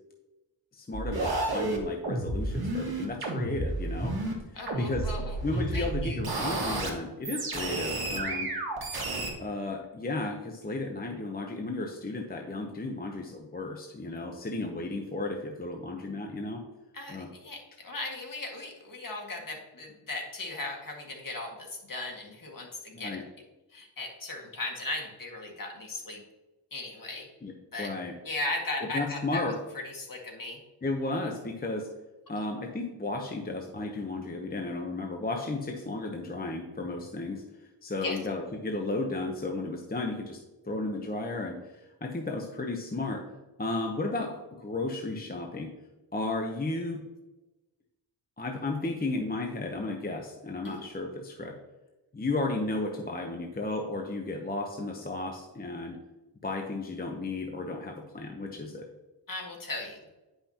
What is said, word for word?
smart about finding like resolutions for everything. That's creative, you know? Because we want to be able to get your boundaries done. It is creative. Um, uh, yeah, because late at night doing laundry, and when you're a student that young, doing laundry is the worst, you know? Sitting and waiting for it if you have to go to a laundromat, you know? Uh, Uh, yeah, well, I mean, we we we all got that that too. How how are we going to get all this done, and who wants to get right. it at certain times? And I barely got any sleep anyway. Yeah, But right. yeah, I thought But I that's thought that was smart. pretty slick of me. It was because um, I think washing does. I do laundry every day, and I don't remember. Washing takes longer than drying for most things, so you Yes. got to get a load done. So when it was done, you could just throw it in the dryer, and I think that was pretty smart. Um, what about grocery shopping? Are you? I've, I'm thinking in my head. I'm gonna guess, and I'm not sure if it's correct. You already know what to buy when you go, or do you get lost in the sauce and buy things you don't need or don't have a plan? Which is it? I will tell you.